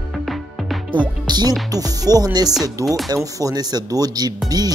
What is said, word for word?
O quinto fornecedor é um fornecedor de bijuteria.